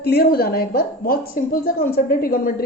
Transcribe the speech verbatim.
clear हो जाना है एक बार, बहुत सिंपल सा कॉन्सेप्ट है ट्रिगोनोमेट्री